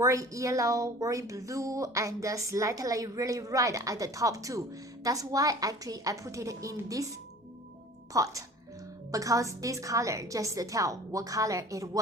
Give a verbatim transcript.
very yellow, very blue, and uh, slightly really red at the top too. That's why actually I put it in this pot, because this color just tell what color it was.